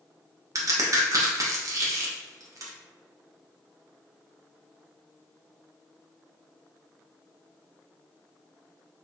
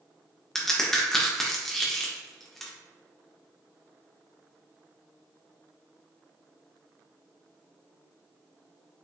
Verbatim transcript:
(no speech)